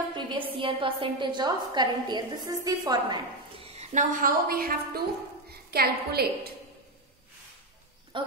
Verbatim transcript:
previous year, percentage of current year. This is the format. Now how we have to calculate?